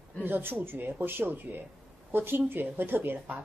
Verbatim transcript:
比如说触觉或嗅觉或听觉会特别的发